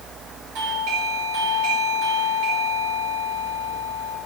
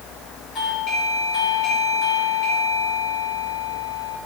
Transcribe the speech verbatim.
(no speech)